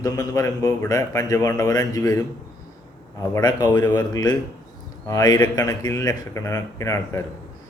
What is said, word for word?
യുദ്ധം എന്ന് പറയുമ്പോൾ ഇവിടെ പഞ്ചപാണ്ഡവർ അഞ്ച് പേരും അവിടെ കൗരവരിൽ ആയിരക്കണക്കിന് ലക്ഷക്കണക്കിന് ആൾക്കാരും